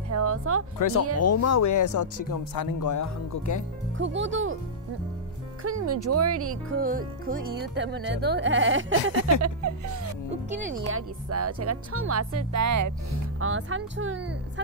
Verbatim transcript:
배워서 그래서 이해... 엄마 외에서 지금 사는 거야 한국에? 그거도 큰 majority 그, 그 이유 때문에도 음. 웃기는 이야기 있어요. 제가 처음 왔을 때 어, 삼촌